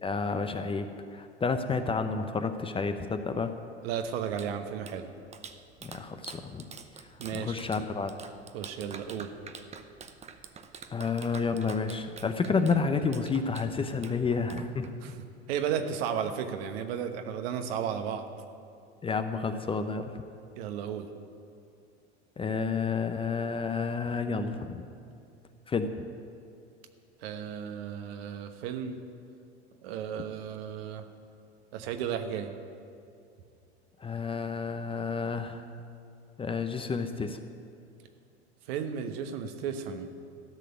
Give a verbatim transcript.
يا باشا عيب. ده انا سمعت عنه متفرجتش عليه، تصدق بقى؟ لا اتفرج عليه يا عم، فيلم حلو. يا خلصان. ماشي نخش على اللي بعده. خش يلا قول. آه يلا يا باشا. الفكرة ان انا حاجاتي بسيطة، حاسسها اللي هي هي بدأت تصعب على فكرة، يعني هي بدأت احنا بدأنا نصعب على بعض. يا عم خلصانة يلا. يلا قول. آه يلا. فيلم. آه فيلم. آه صعيدي رايح جاي. آه آه جيسون ستيسم. فيلم جيسون ستيسم.